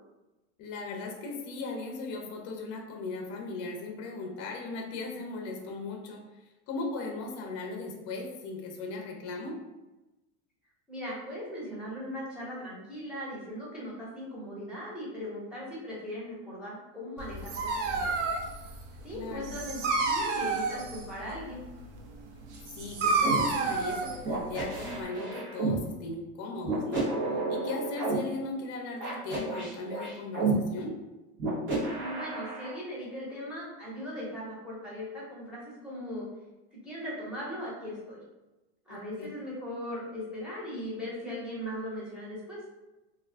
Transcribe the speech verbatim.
La verdad es que sí, alguien subió fotos de una comida familiar sin preguntar y una tía se molestó mucho. ¿Cómo podemos hablarlo después sin que suene a reclamo? Mira, puedes mencionarlo en una charla tranquila, diciendo que notaste incomodidad y preguntar si prefieren recordar cómo manejar cosas familiares. Así Claro, muestras empatía y evitas culpar a alguien. sí, creo que funcionaría eso, plantear como algo que todos estén cómodos, ¿no? ¿Y qué hacer si alguien no quiere hablar del tema o cambia de conversación? Bueno, si alguien evita el tema, ayuda a dejar la puerta abierta con frases como, si quieren retomarlo, aquí estoy. A Ok. veces es mejor esperar y ver si alguien más lo menciona después.